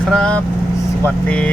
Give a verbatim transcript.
ครับสวัสดี